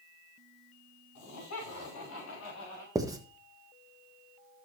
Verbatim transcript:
(no speech)